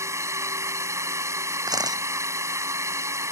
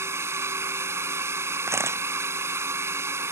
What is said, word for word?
(no speech)